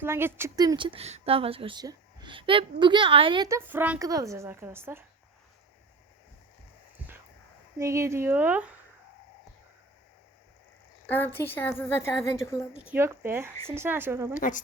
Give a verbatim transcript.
kutudan geç çıktığım için daha fazla kasıyor. Ve bugün ayrıca Frank'ı da alacağız arkadaşlar. Ne geliyor? Anam tüm şansını zaten az önce kullandık. Yok be. Şimdi sen aç bakalım. Aç.